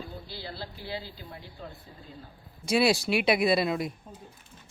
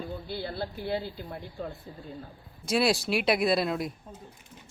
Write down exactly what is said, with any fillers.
ಹೋಗಿ ಎಲ್ಲ ಕ್ಲಿಯರಿಟಿ ಮಾಡಿ ತೊಳಸಿದ್ರಿ ನಾವು. ಜನ ಎಷ್ಟು ನೀಟಾಗಿದ್ದಾರೆ ನೋಡಿ.